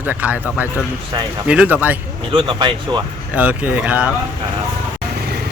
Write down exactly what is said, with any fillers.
จะขายต่อไปจนใช่ครับมีรุ่นต่อไปมีรุ่นต่อไปชัวร์โอเคครับ